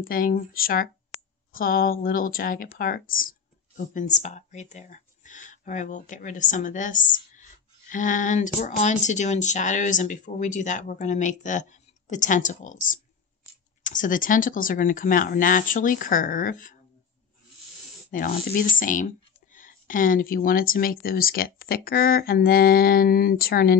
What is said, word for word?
thing, sharp claw, little jagged parts, open spot right there. All right, we'll get rid of some of this. And we're on to doing shadows. And before we do that, we're going to make the, the tentacles. So the tentacles are going to come out naturally curve. They don't have to be the same. And if you wanted to make those get thicker and then turn into